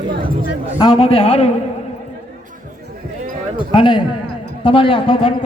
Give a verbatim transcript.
આ માટે હારું અને તમારી આંખો બંધ